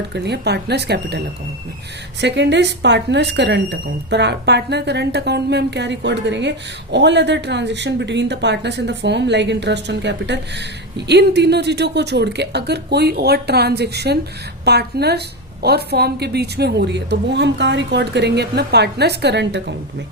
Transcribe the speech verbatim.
करनी है partners capital account में। Second is partners current account. Partner current account में हम क्या रिकॉर्ड करेंगे, all other transaction between the partners in the firm like interest on capital. इन तीनों चीजों को छोड़ के अगर कोई और ट्रांजेक्शन पार्टनर्स और फर्म के बीच में हो रही है तो वो हम कहाँ रिकॉर्ड करेंगे, अपना पार्टनर्स करंट अकाउंट में।